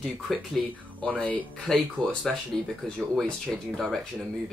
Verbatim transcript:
do quickly on a clay court, especially because you're always changing direction and moving.